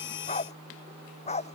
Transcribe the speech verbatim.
(no speech)